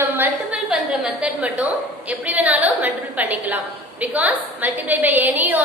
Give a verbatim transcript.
Multiple பண்ற method மட்டும் எப்படி வேணாலும் மல்டிபிள் பண்ணிக்கலாம். because multiply by any or